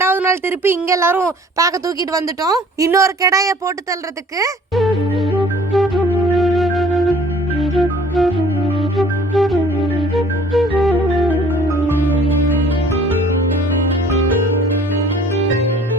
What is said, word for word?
எட்டாவது நாள் திருப்பி இங்கே எல்லாரும் பார்க்க தூக்கிட்டு வந்துட்டோம் இன்னொரு கிடாயை போட்டு தள்ளுறதுக்கு.